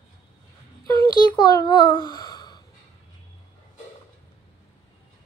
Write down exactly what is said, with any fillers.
কি করব?